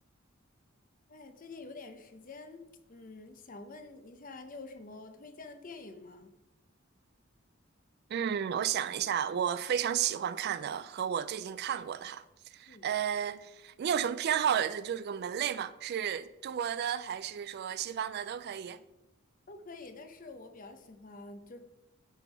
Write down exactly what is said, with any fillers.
哎，最近有点时间，嗯，想问一下，你有什么推荐的电影吗？嗯，我想一下，我非常喜欢看的和我最近看过的哈，嗯，呃，你有什么偏好的，就是个门类吗？是中国的还是说西方的都可以？都可以，但是我比较喜欢就